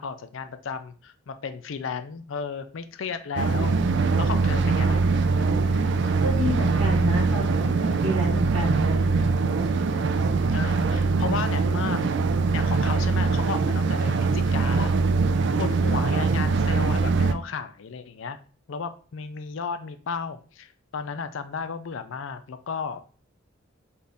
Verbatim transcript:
ออกจากงานประจำมาเป็นฟรีแลนซ์เออไม่เครียดแล้วแล้วของเธอเครียดก็มีเหมือนกันนะตอนฟรีแลนซ์เหมือนกันเพราะว่าเนี่ยมากเนี่ยของเขาใช่ไหมเขาออกมาตั้งแต่พฤศจิกาปวดหัวงานเซลล์แบบไม่ต้องขายอะไรอย่างเงี้ยแล้วแบบไม่มียอดมีเป้าตอนนั้นอะจำได้ว่าเบื่อมากแล้วก็